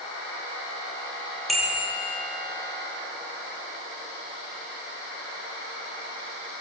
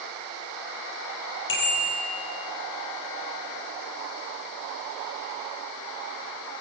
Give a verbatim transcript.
(no speech)